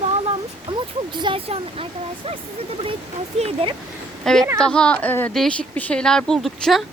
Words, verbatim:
Bağlanmış ama çok güzel şu an arkadaşlar. Size de burayı tavsiye ederim. Evet, yani daha e, değişik bir şeyler buldukça